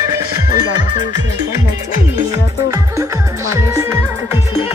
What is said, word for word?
ওই দাদাটা এসে একা নাচে, মেয়েরা তো মানে